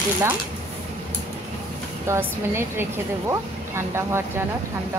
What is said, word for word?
দিলাম, দশ মিনিট রেখে দেব ঠান্ডা হওয়ার জন্য। ঠান্ডা